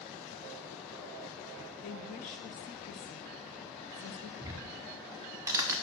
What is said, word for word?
English or secrecy.